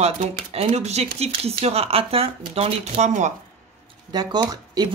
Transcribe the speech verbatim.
Donc un objectif qui sera atteint dans les trois mois. D'accord? Et